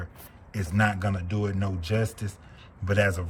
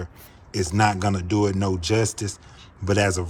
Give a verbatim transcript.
is not going to do it no justice. But as of